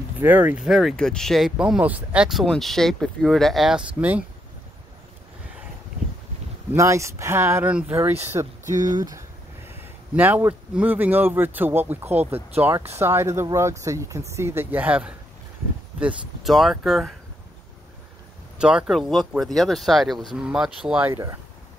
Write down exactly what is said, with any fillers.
Very, very good shape. Almost excellent shape if you were to ask me. Nice pattern, very subdued. Now we're moving over to what we call the dark side of the rug. So you can see that you have this darker, darker look, where the other side it was much lighter.